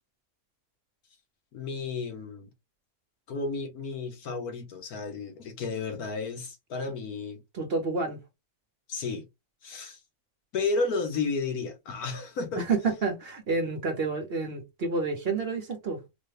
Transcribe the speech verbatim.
Mi, mm, como mi, mi favorito, o sea, el, el que de verdad es para mí, Tu top one. sí, pero los dividiría. Ah, En categor- en tipo de género, dices tú.